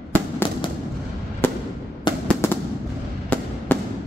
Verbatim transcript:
(no speech)